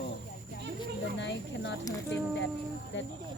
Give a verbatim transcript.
The knife cannot hurt them that that